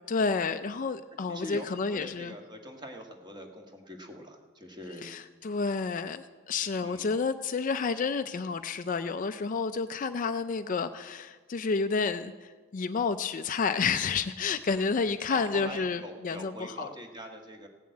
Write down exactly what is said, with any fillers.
对，然后，哦，我觉得可其实有很能也是多的这个和中餐有很多的共通之处了，就是对，是，我觉嗯。得其实还真是挺好吃的，有的时候就看它的那个就是有点以貌取菜，就是感觉它一看就哦，是有颜色不有我遇到好。这家的这个